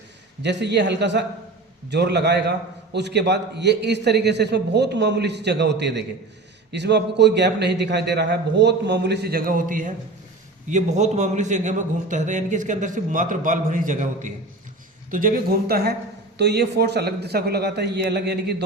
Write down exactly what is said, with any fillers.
जैसे ये हल्का सा जोर लगाएगा, उसके बाद ये इस तरीके से, इसमें बहुत मामूली सी जगह होती है। देखिए इसमें आपको कोई गैप नहीं दिखाई दे रहा है, बहुत मामूली सी जगह होती है, ये बहुत मामूली सी जगह में घूमता है, यानी कि इसके अंदर सिर्फ मात्र बाल भरी जगह होती है। तो जब ये घूमता है तो ये फोर्स अलग दिशा को लगाता है, ये अलग, यानी कि